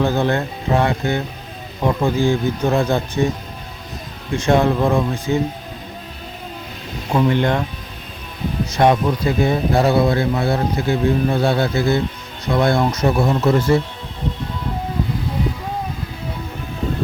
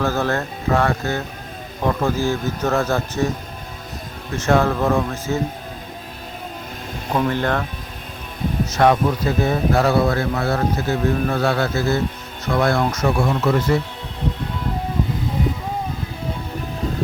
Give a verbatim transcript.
দলে দলে ট্রাকে অটো দিয়ে বৃদ্ধরা যাচ্ছে। বিশাল বড় মিছিল কুমিল্লা শাহপুর থেকে দারোগাবাড়ি মাজার থেকে বিভিন্ন জায়গা থেকে সবাই অংশগ্রহণ করেছে।